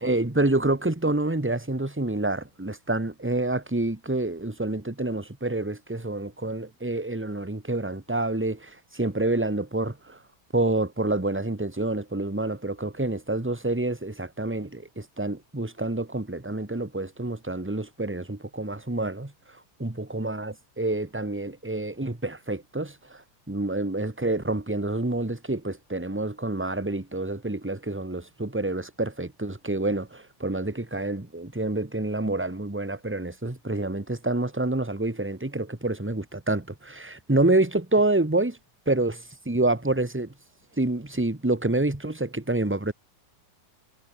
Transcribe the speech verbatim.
Eh, pero yo creo que el tono vendría siendo similar. Están eh, aquí que usualmente tenemos superhéroes que son con eh, el honor inquebrantable, siempre velando por, por, por las buenas intenciones, por los humanos, pero creo que en estas dos series exactamente están buscando completamente lo opuesto, mostrando los superhéroes un poco más humanos, un poco más eh, también eh, imperfectos. mm, em, Es que rompiendo esos moldes que pues tenemos con Marvel y todas esas películas que son los superhéroes perfectos, que bueno, por más de que caen, tienen, tienen la moral muy buena, pero en estos precisamente están mostrándonos algo diferente y creo que por eso me gusta tanto. No me he visto todo de Voice, pero sí va por ese, sí, sí, lo que me he visto sé que también va por